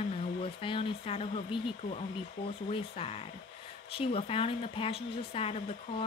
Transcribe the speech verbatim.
was found inside of her vehicle on the forced west side. She was found in the passenger side of the car